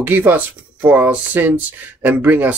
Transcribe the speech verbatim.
Forgive us for our sins and bring us